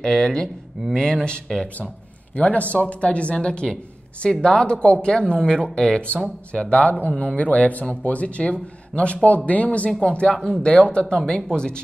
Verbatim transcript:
L menos epsilon. E olha só o que está dizendo aqui. Se dado qualquer número epsilon, se é dado um número epsilon positivo, nós podemos encontrar um delta também positivo.